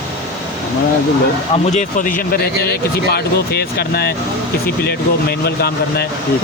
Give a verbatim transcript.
हमारा जो अब मुझे इस पोजीशन पे रहते हुए किसी पार्ट को फेस करना है, किसी प्लेट को मैनुअल काम करना है,